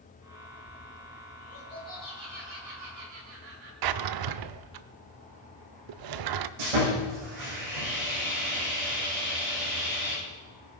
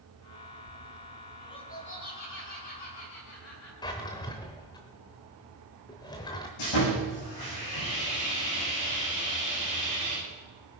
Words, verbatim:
(no speech)